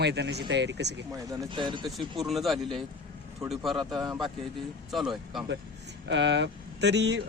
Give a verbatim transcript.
मैदानाची तयारी कसं केली? मैदानाची तयारी तशी पूर्ण झालेली आहे, थोडीफार आता बाकी आहे ती चालू आहे काम. तरी